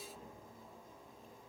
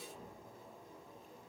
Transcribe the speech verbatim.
(no speech)